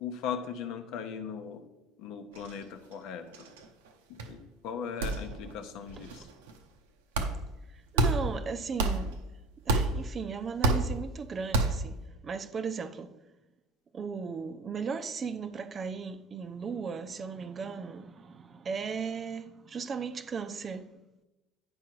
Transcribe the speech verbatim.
o fato de não cair no, no planeta correto, qual é a implicação disso? Não, assim, enfim, é uma análise muito grande, assim. Mas, por exemplo, o melhor signo para cair em Lua, se eu não me engano, é justamente Câncer.